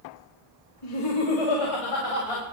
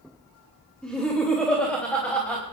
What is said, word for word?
(no speech)